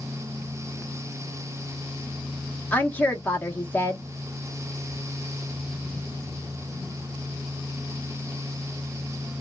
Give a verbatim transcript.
I'm cured, Father, he said.